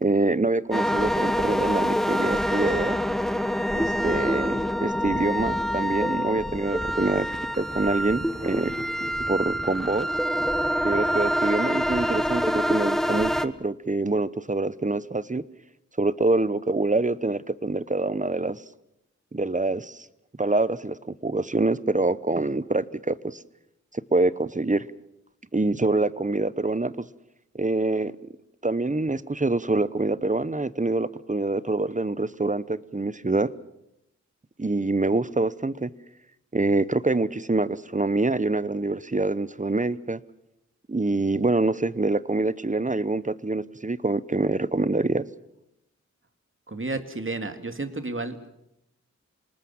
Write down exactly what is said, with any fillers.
Eh, no había conocido tanto el ámbito de este, este idioma también. No había tenido la oportunidad de platicar con alguien eh, por, con voz que hubiera estudiado este idioma. Es muy interesante, creo que me gusta mucho. Creo que, bueno, tú sabrás que no es fácil, sobre todo el vocabulario, tener que aprender cada una de las, de las palabras y las conjugaciones, pero con práctica pues se puede conseguir. Y sobre la comida peruana, pues eh, también he escuchado sobre la comida peruana. He tenido la oportunidad de probarla en un restaurante aquí en mi ciudad y me gusta bastante. Eh, creo que hay muchísima gastronomía, hay una gran diversidad en Sudamérica. Y bueno, no sé, de la comida chilena, ¿hay algún platillo en específico que me recomendarías? Comida chilena. Yo siento que igual